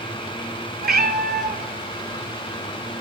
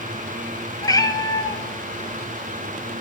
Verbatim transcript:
(no speech)